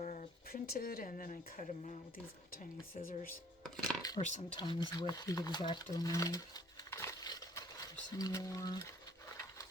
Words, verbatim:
are printed and then I cut them out with these tiny scissors, or sometimes with the X-Acto knife. There's some more.